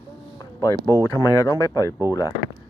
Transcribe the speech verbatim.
ปล่อยปูทำไมเราต้องไปปล่อยปูล่ะ